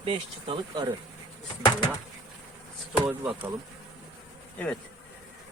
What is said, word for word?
beş çıtalık arı. Bismillah. Stoğa bir bakalım. Evet.